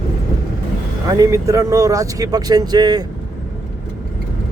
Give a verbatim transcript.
आणि मित्रांनो, राजकीय पक्षांचे